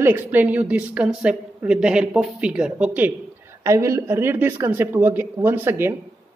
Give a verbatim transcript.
I will explain you this concept with the help of figure. Okay, I will read this concept once again.